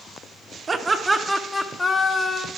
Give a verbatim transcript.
(no speech)